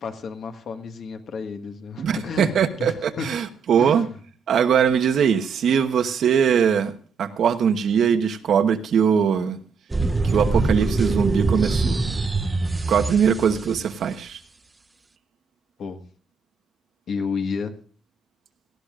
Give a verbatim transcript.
passando uma fomezinha pra eles, né? Pô, agora me diz aí, se você acorda um dia e descobre que o, que o apocalipse zumbi começou, qual a primeira coisa que você faz? Pô, eu ia